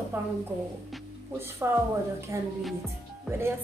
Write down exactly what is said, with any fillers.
Panko. Push forward, you can do it. Ready?